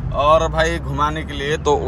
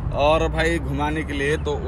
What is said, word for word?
और भाई घुमाने के लिए तो